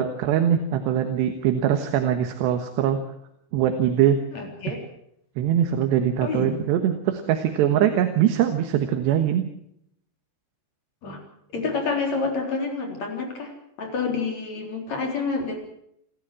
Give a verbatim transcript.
keren nih, aku lihat di Pinterest kan lagi scroll-scroll buat ide. Oke. Kayaknya nih seru deh ditatoin. Ya udah, terus kasih ke mereka, bisa bisa dikerjain. Wah, itu kakak biasa buat tatonya dengan tangan kah? Atau di muka aja lah, Bet?